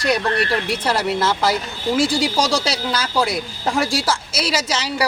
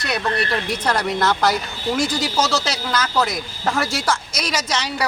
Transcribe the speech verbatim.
এবং এটার বিচার আমি না পাই, উনি যদি পদত্যাগ না করে তাহলে যেহেতু এই রাজ্যে আইন